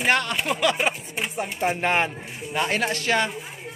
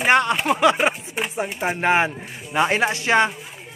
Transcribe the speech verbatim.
Na ang oras sang tanan. Naina siya.